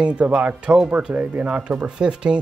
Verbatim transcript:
of October, today being October fifteenth.